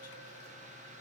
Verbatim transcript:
(no speech)